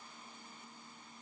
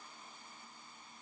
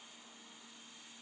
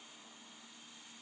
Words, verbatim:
(no speech)